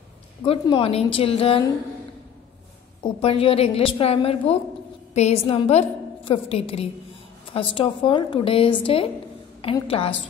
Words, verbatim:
Good morning children. Open your English primer book, page number fifty-three. First of all, today's date and class